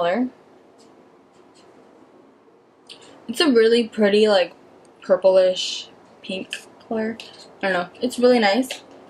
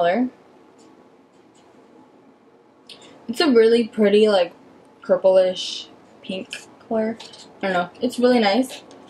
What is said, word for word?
It's a really pretty like purplish pink color. I don't know, it's really nice.